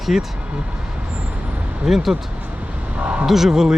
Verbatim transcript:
Хід. Він тут дуже великий.